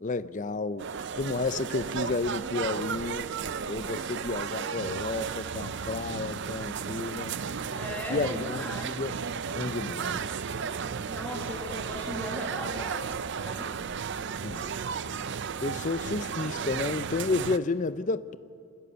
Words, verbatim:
legal, como essa que eu fiz aí no Piauí. Eu gostei de viajar para a Europa, para a praia, tranquila, viajar, onde mais. Eu sou surfista, né? Então eu viajei minha vida toda.